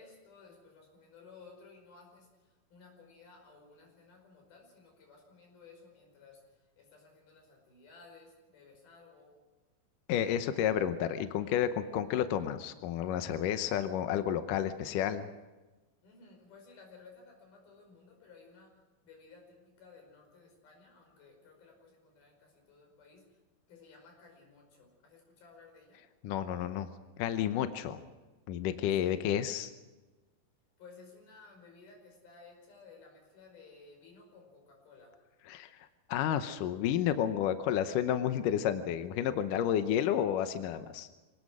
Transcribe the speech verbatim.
esto, después vas comiendo lo otro y no haces una comida o una cena como tal, sino que vas comiendo eso mientras estás haciendo las actividades, bebes algo. Eh, eso te iba a preguntar, ¿y con qué, con, con qué lo tomas? ¿Con alguna cerveza, algo, algo local especial? Ujú. Pues sí, la cerveza la toma todo el mundo, pero hay una bebida típica del norte de España, aunque creo que la puedes encontrar en casi todo el país, que se llama calimocho. ¿Has escuchado hablar de ella? No, no, no, no. Calimocho. ¿Y de qué, de qué es? Pues es una bebida que está hecha de la mezcla de vino con Coca-Cola. Ah, su vino con Coca-Cola. Suena muy interesante. Imagino con algo de hielo o así nada más.